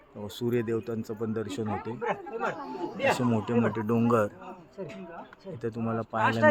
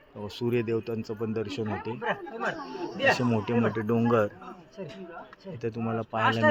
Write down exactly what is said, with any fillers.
सूर्यदेवतांचं पण दर्शन होते. असे मोठे मोठे डोंगर इथे तुम्हाला पाहायला